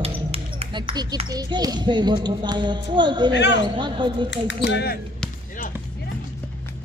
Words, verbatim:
Nagpiki-piki. Okay, favor po tayo. twelve eleven. One point eight five two.